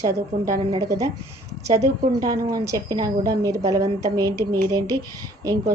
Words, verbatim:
చదువుకుంటానన్నాడు కదా, చదువుకుంటాను అని చెప్పినా కూడా మీరు బలవంతం ఏంటి, మీరేంటి ఇంకో